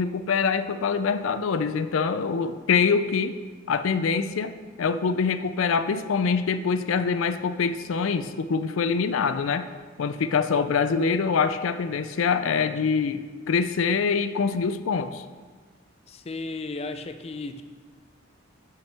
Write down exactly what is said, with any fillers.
recuperar e foi para a Libertadores. Então eu creio que a tendência é o clube recuperar, principalmente depois que as demais competições o clube foi eliminado, né? Quando ficar só o brasileiro, eu acho que a tendência é de crescer e conseguir os pontos. Você acha que